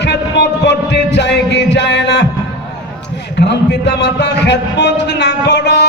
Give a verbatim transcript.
খেদমত করতে চায় কি চায় না? কারণ পিতা মাতা খেদমত না করো